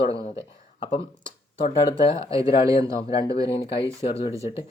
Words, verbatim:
തുടങ്ങുന്നത്. അപ്പം തൊട്ടടുത്ത എതിരാളി എന്താവും, രണ്ടുപേരും ഇങ്ങനെ കൈ ചേർത്ത് പിടിച്ചിട്ട്